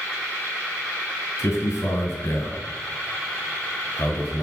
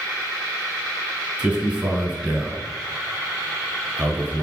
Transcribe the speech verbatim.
fifty-five down. Out of